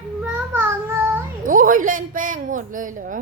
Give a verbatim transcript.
มาบอกเลยอุ้ยเล่นแป้งหมดเลยเหรอ